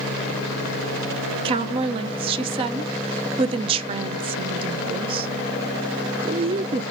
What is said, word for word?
Count more links, she said, with entrancing dimples.